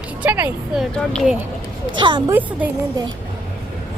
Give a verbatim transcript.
기차가 있어요. 저기 잘 안 보일 수도 있는데